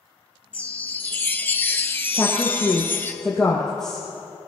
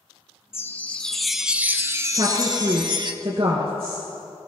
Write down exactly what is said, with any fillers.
Chapter three. The Goths.